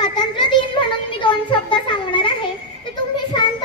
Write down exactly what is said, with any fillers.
स्वातंत्र्य दिन म्हणून मी दोन शब्द सांगणार आहे.